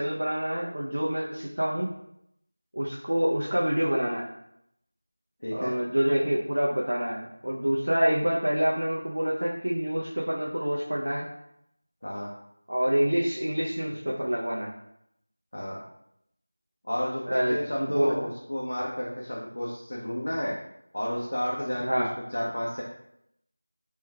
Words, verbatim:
Channel बनाना है और जो मैं सीखा हूँ उसको उसका वीडियो बनाना है। ठीक है। अ, जो जो एक एक पूरा बताना है। और दूसरा, एक बार पहले आपने मेरे को बोला था कि न्यूज़पेपर मेरे को रोज पढ़ना है हाँ और इंग्लिश इंग्लिश न्यूज़पेपर लगवाना है हाँ। और जो ताकि मैं शब्द हो बोर्ड। उसको मार्क करके शब्दकोश से ढूंढना है, और उसका अर्थ जान के हाँ उसमें चार पांच से